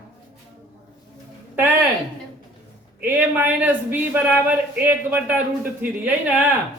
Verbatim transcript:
Ten ए minus B बराबर एक बटा रूट थ्री, यही ना।